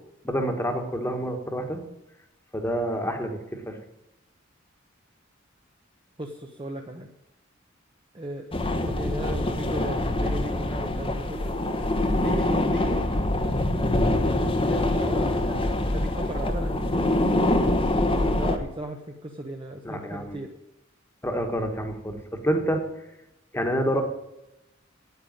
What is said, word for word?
بدل ما تلعبها كلها مرة واحدة، فده أحلى بكتير فشخ. بص بص اقول لك على حاجه. آه، ده الفيديو ده محتاج ان احنا ده بيكبر علينا رأيي بصراحه في القصه دي، انا سمعت يعني يا عم كتير. رأيك غلط يا عم خالص، أصل أنت يعني أنا ده رأيي